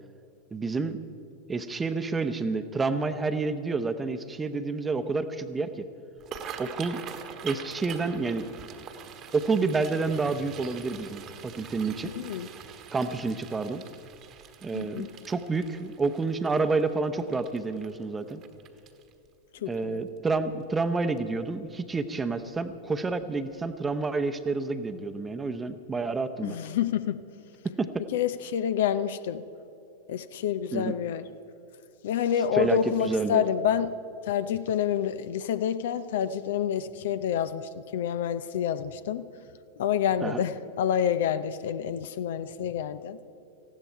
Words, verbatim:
Bizim Eskişehir'de şöyle şimdi tramvay her yere gidiyor zaten. Eskişehir dediğimiz yer o kadar küçük bir yer ki. Okul Eskişehir'den yani okul bir beldeden daha büyük olabilir bizim fakültenin içi. Kampüsün içi pardon. Ee, çok büyük. Okulun içine arabayla falan çok rahat gezebiliyorsun zaten. Ee, tram, tramvayla gidiyordum. Hiç yetişemezsem koşarak bile gitsem tramvayla eşdeğer hızla gidebiliyordum yani. O yüzden bayağı rahattım ben. Bir kere Eskişehir'e gelmiştim. Eskişehir güzel bir yer. Ve hani orada Felaket okumak güzeldi. isterdim. Ben tercih dönemimde, lisedeyken tercih döneminde Eskişehir'de yazmıştım. Kimya mühendisliği yazmıştım. Ama gelmedi. Alanya'ya geldi işte. Endüstri mühendisliği geldi.